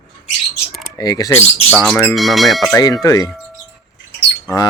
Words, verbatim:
Eh kasi baka mamaya patayin to eh. Uh,